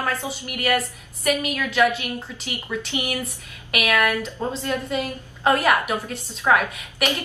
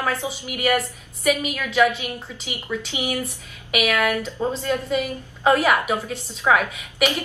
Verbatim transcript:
on my social medias. Send me your judging critique routines. And what was the other thing? Oh yeah, don't forget to subscribe. Thank you.